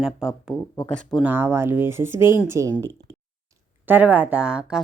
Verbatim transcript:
మినపప్పు, ఒక స్పూన్ ఆవాలు వేసేసి వేయించేయండి. తర్వాత